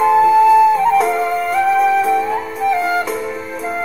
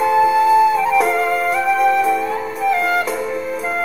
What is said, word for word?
(no speech)